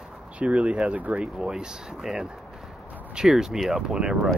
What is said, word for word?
She really has a great voice and cheers me up whenever I